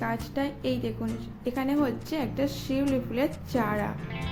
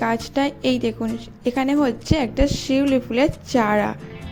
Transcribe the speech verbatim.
গাছটা এই দেখুন, এখানে হচ্ছে একটা শিউলি ফুলের চারা।